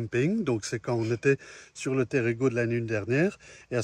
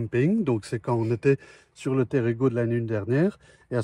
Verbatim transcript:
Donc c'est quand on était sur le Terrego de la nuit dernière. Et à